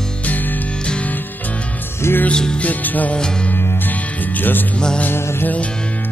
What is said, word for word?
Here's a guitar, it just might help.